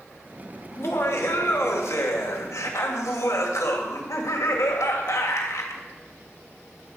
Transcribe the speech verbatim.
Why, hello there, and welcome.